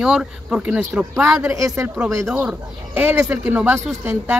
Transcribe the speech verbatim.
Señor, porque nuestro Padre es el proveedor. Él es el que nos va a sustentar